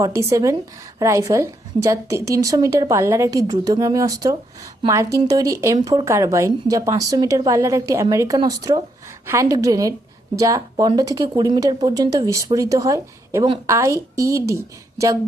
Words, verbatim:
forty seven rifle, যা তিনশো metre পাল্লার একটি দ্রুতগামী অস্ত্র, মার্কিন তৈরি এম ফোর কার্বাইন, যা পাঁচশো মিটার পাল্লার একটি আমেরিকান অস্ত্র, হ্যান্ড গ্রেনেড, যা পনেরো থেকে কুড়ি মিটার পর্যন্ত বিস্ফোরিত হয়, এবং আইইডি, যা